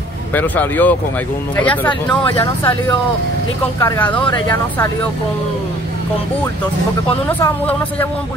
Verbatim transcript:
¿Pero salió con algún número ella de teléfono? Sal, no, ella no salió ni con cargador, ella no salió con, con bultos, porque cuando uno se va a mudar uno se lleva un bulto.